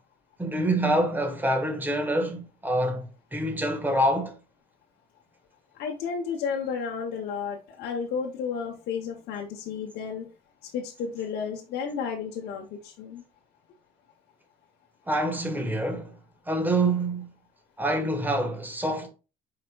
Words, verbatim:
Do you have a favorite genre or do you jump around? I tend to jump around a lot. I'll go through a phase of fantasy, then switch to thrillers, then dive into nonfiction. I'm similar, although I do have soft